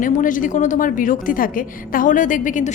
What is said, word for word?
মনে যদি কোনো তোমার বিরক্তি থাকে তাহলেও দেখবে কিন্তু